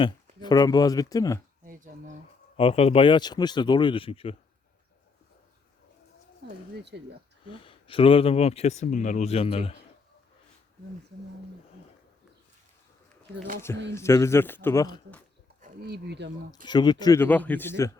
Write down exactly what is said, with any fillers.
Frambuaz bitti mi? Heyecanlı. Arkada bayağı çıkmıştı. Doluydu çünkü. Hadi bir içeri yaptık ya. Şuralardan babam kessin bunları, uzayanları. Cevizler tuttu bak. İyi büyüdü ama. Şu küçüğüydü bak, yetişti.